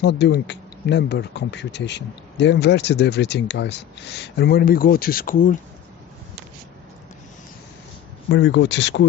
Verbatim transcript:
not doing number computation. They inverted everything, guys. And when we go to school, when we go to school,